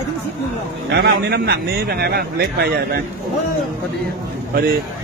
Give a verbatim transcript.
ใช่ป่ะวันนี้น้ำหนักนี้เป็นไงบ้างเล็กไปใหญ่ไปพอดีพอดี